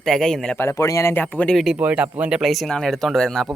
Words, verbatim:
തികയുന്നില്ല. പലപ്പോഴും ഞാൻ എൻ്റെ അപ്പൂൻ്റെ വീട്ടിൽ പോയിട്ട് അപ്പൂൻ്റെ പ്ലേസിൽ നിന്നാണ് എടുത്തുകൊണ്ട് വരുന്നത്. അപ്പോൾ